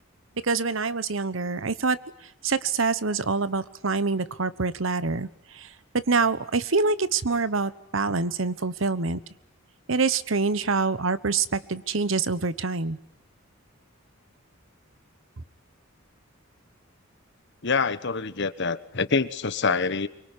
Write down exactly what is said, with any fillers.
Because when I was younger, I thought success was all about climbing the corporate ladder. But now I feel like it's more about balance and fulfillment. It is strange how our perspective changes over time. Yeah, I totally get that. I think society